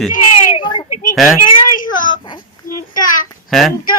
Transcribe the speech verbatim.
হ্যাঁ হ্যাঁ